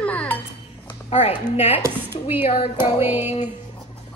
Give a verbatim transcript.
All right, next we are going